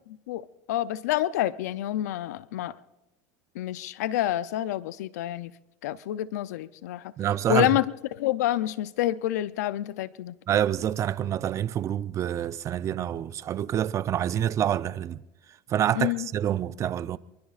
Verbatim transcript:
هو آه، بس لأ مُتعب، يعني هو ما ما مش حاجة سهلة وبسيطة يعني ف ك في وجهة نظري بصراحة، لا بصراحة. ولمّا توصل فوق بقى مش مستاهل كل التعب اللي أنت تعبته ده. ايوه بالظبط، احنا كنا طالعين في جروب آه، السنه دي انا وصحابي وكده، فكانوا عايزين يطلعوا الرحله دي، فانا قعدت إمم. اكسلهم وبتاع اقول لهم